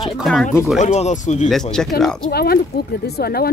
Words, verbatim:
Come on, Google it. Let's check it out. I want to cook this one. I want